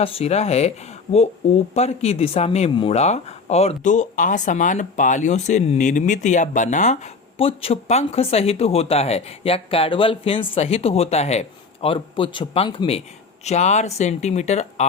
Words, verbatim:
सिरा है वो ऊपर की दिशा में मुड़ा और दो असमान पालियों से निर्मित या बना पुच्छ पंख सहित होता है या कैडवल फिन सहित होता है और पुच्छ पंख में चार सेंटीमीटर